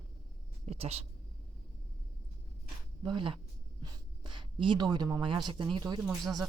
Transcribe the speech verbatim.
Yeter. Böyle. İyi doydum ama gerçekten iyi doydum. O yüzden zaten